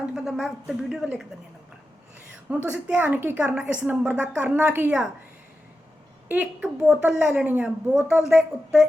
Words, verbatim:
ਬੰਦਾ मैं उत्ते वीडियो पर लिख दिंदी नंबर। हुण तुसीं ध्यान की करना, इस नंबर का करना की आ, एक बोतल ले लेनी है, बोतल के उत्ते